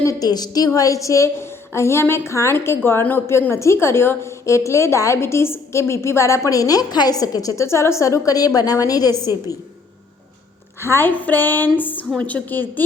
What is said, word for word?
અને ટેસ્ટી હોય છે। અહીંયા મેં ખાંડ કે ગોળનો ઉપયોગ નથી કર્યો, એટલે ડાયાબિટીસ કે બીપીવાળા પણ એને ખાઈ શકે છે। તો ચાલો શરૂ કરીએ બનાવવાની રેસીપી। હાય ફ્રેન્ડ્સ, હું છું કીર્તિ।